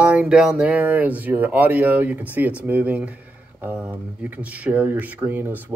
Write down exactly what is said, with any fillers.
line down there is your audio. You can see it's moving. Um, you can share your screen as well.